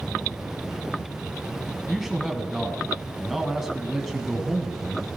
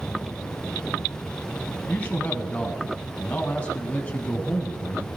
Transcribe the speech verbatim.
You shall have a dog, and I'll ask her to let you go home with her.